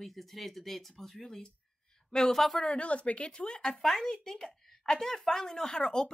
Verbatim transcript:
because today's the day it's supposed to be released. Man, without further ado, let's break into it. I finally think I think I finally know how to open